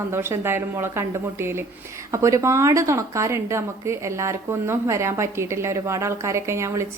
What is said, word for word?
സന്തോഷം എന്തായാലും മോളെ കണ്ടുമുട്ടിയതിൽ. അപ്പോൾ ഒരുപാട് തുണക്കാരുണ്ട്, നമുക്ക് എല്ലാവർക്കും ഒന്നും വരാൻ പറ്റിയിട്ടില്ല. ഒരുപാട് ആൾക്കാരൊക്കെ ഞാൻ വിളിച്ച്